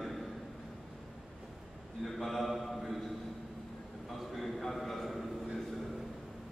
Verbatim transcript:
Il n'est pas là, mais je pense que quand la